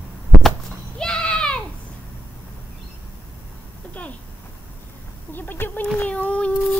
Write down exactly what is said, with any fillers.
Yes! Okay. Jumpa-jumpa.